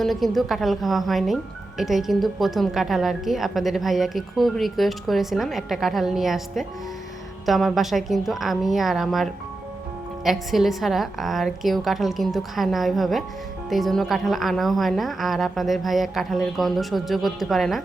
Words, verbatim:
জন্য কিন্তু কাঁঠাল খাওয়া হয়নি, এটাই কিন্তু প্রথম কাঁঠাল আর কি। আপনাদের ভাইয়াকে খুব রিকোয়েস্ট করেছিলাম একটা কাঁঠাল নিয়ে আসতে। তো আমার বাসায় কিন্তু আমি আর আমার এক ছেলে ছাড়া আর কেউ কাঁঠাল কিন্তু খায় না ওইভাবে, তো এই জন্য কাঁঠাল আনাও হয় না। আর আপনাদের ভাইয়া কাঁঠালের গন্ধ সহ্য করতে পারে না।